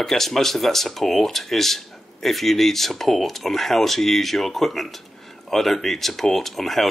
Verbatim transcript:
I guess most of that support is if you need support on how to use your equipment. I don't need support on how